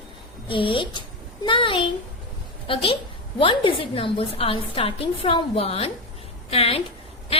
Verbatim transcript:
eight, nine. Okay, one digit numbers are starting from one and